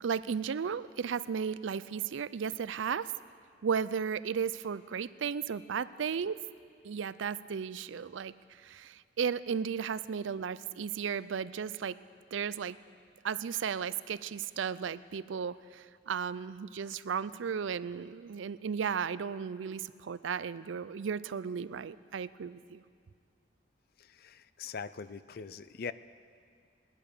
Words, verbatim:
like in general, it has made life easier. Yes, it has. Whether it is for great things or bad things, yeah, that's the issue. Like, it indeed has made our lives easier, but just like there's like, as you said, like sketchy stuff, like people um, just run through, and, and and yeah, I don't really support that. And you're you're totally right. I agree with you. Exactly, because yeah,